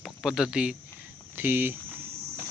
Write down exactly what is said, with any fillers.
પદ્ધતિથી